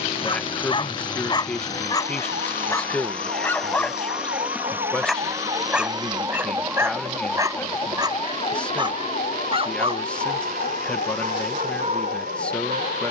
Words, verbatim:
that curbing his irritation and impatience was filled with conjecture and question, the mood came crowding in upon him like a snake. The hours since had brought a nightmare of events so incredible